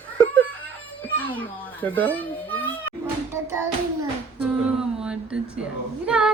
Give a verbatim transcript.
കേട്ടോ